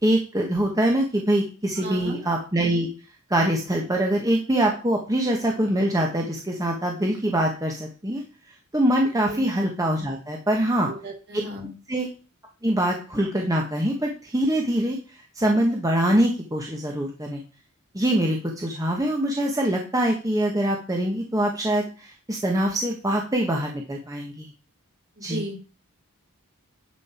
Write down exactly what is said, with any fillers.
एक होता है ना कि भई किसी हाँ, भी हाँ। आप नई कार्यस्थल पर अगर एक भी आपको अपने जैसा कोई मिल जाता है जिसके साथ आप दिल की बात कर सकती हैं, तो मन काफ़ी हल्का हो जाता है। पर हाँ, हो जाता है, हाँ। एकदम से अपनी बात खुलकर ना कहें बट धीरे-धीरे संबंध बढ़ाने की कोशिश ज़रूर करें। ये मेरे कुछ सुझाव हैं और मुझे ऐसा लगता है कि ये अगर आप करेंगी तो आप शायद इस तनाव से वाक़ई बाहर निकल पाएँगी। जी। जी।